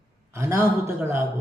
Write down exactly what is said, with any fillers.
ಅನಾಹುತಗಳಾಗುವ